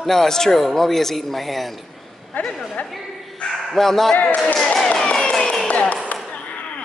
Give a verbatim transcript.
No, it's true. Moby has eaten my hand. I didn't know that. Well, not... Yay!